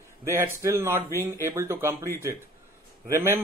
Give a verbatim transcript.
they had still not been able to complete it. Remember